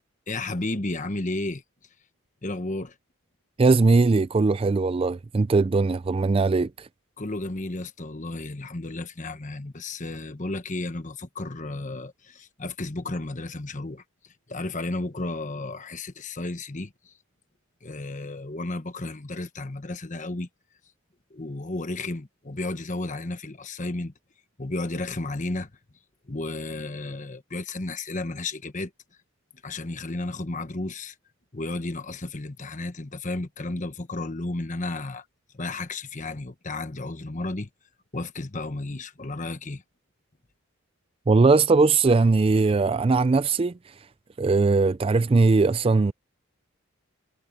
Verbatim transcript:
ايه يا حبيبي، عامل ايه؟ ايه الاخبار؟ يا زميلي كله حلو والله. انت إيه الدنيا؟ طمني عليك. كله جميل يا اسطى، والله الحمد لله في نعمه يعني. بس آه، بقول لك ايه، انا بفكر آه، افكس بكره المدرسه، مش هروح. انت عارف علينا بكره حصه الساينس دي. آه، وانا بكره المدرس بتاع المدرسه ده قوي. وهو رخم وبيقعد يزود علينا في الاساينمنت، وبيقعد يرخم علينا، وبيقعد يسالنا اسئله ملهاش اجابات عشان يخلينا ناخد معاه دروس، ويقعد ينقصنا في الامتحانات. انت فاهم الكلام ده؟ بفكر اقول لهم ان انا رايح اكشف يعني وبتاع، عندي عذر مرضي، وافكس بقى وما اجيش. ولا رايك ايه؟ والله يا اسطى بص يعني انا عن نفسي اه تعرفني اصلا